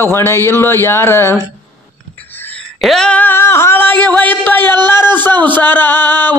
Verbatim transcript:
ಹೊಣೆ ಇಲ್ಲೋ ಯಾರ ಏ ಹಾಳಾಗಿ ಹೋಯ್ತ ಎಲ್ಲರ ಸಂಸಾರ